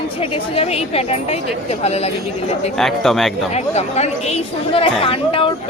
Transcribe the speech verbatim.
ছেড়ে এসে যাবে, এই প্যাটার্নটাই দেখতে ভালো লাগে বিকেলের দেখে। একদম একদম একদম, কারণ এই সুন্দর একটা কানটা ওর